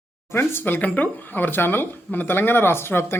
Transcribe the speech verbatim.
Friends, welcome to our channel. మన తెలంగాణ రాష్ట్ర వ్యాప్తంగా